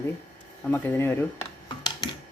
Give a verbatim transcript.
നമുക്കിതിനെ ഒരു